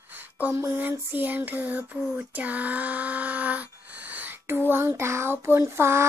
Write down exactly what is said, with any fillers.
ก็เหมือนเสียงเธอพูดจาดวงดาวบนฟ้า